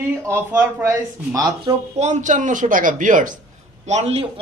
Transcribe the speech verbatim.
offer price মাত্র পঞ্চান্নশো টাকা viewers, only